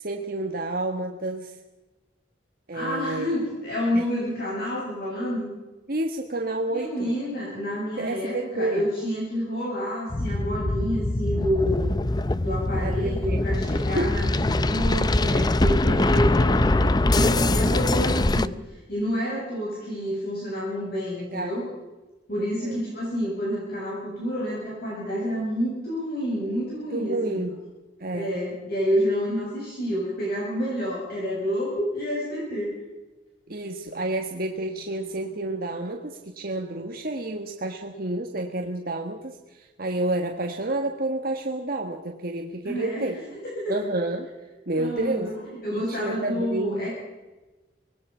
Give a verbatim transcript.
cento e um Dálmatas. É... Ah, é o nome do canal, você tá falando? Isso, canal oito. Menina, na minha época eu tinha que rolar assim, a bolinha assim, do, do aparelho para chegar na e não era todos que funcionavam bem, legal. Por isso que, tipo assim, por exemplo, canal Cultura, eu lembro que a qualidade era muito ruim, muito ruim. Muito assim. ruim. É. É, e aí eu geralmente não assistia, o que pegava o melhor era Globo e S B T. Isso, a S B T tinha cento e um Dálmatas, que tinha a bruxa e os cachorrinhos, né, que eram os dálmatas. Aí eu era apaixonada por um cachorro dálmata, eu queria que queria ter. Aham, meu Deus. Eu E tinha gostava do. também, É,